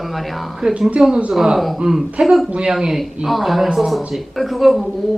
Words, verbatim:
말이야. 그래 김태형 선수가 어. 음, 태극 문양에 이 어. 단어를 썼었지. 그걸 보고